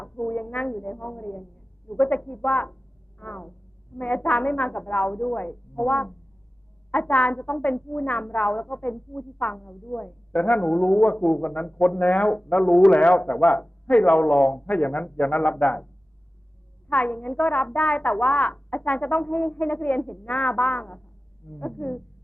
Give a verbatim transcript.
ครูยังนั่งอยู่ในห้องเรียนเนี่ยหนูก็จะคิดว่าอ้าวทำไมอาจารย์ไม่มากับเราด้วยเพราะว่าอาจารย์จะต้องเป็นผู้นำเราแล้วก็เป็นผู้ที่ฟังเราด้วยแต่ถ้าหนูรู้ว่าครูคนนั้นค้นแล้วแล้วรู้แล้วแต่ว่าให้เราลองถ้าอย่างนั้นอย่างนั้นรับได้ค่ะอย่างนั้นก็รับได้แต่ว่าอาจารย์จะต้องให้ให้นักเรียนเห็นหน้าบ้างอะค่ะก็คือ